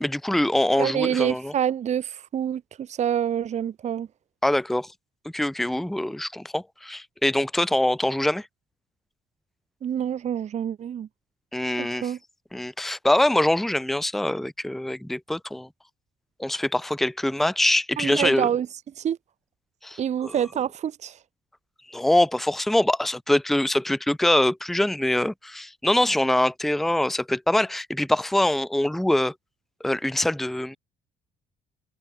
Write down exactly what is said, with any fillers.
Mais du coup, le en en Ouais, jouer les enfin, les non? fans de foot, tout ça, heu, j'aime pas. Ah d'accord. OK, OK, oui, bah, je comprends. Et donc toi, tu en tu en joues jamais? Non, j'en joue jamais, hein. Mmh Pourquoi? mmh. Bah, ouais, moi j'en joue, j'aime bien ça avec, heu, avec des potes, on on se fait parfois quelques matchs et Ah, puis bien vous sûr, il y avez a Power City et vous faites un foot? Non, pas forcément. Bah, ça peut être le ça peut être le cas, heu, plus jeune, mais heu, non, non, si on a un terrain, heu, ça peut être pas mal et puis parfois on on loue, heu heu, une salle de